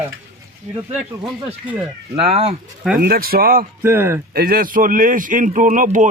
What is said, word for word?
এটা তো একশো পঞ্চাশ টাকা না দেখছ এই যে চল্লিশ ইন্টু নব্বই